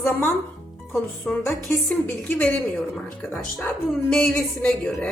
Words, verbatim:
Zaman konusunda kesin bilgi veremiyorum arkadaşlar. Bu meyvesine göre,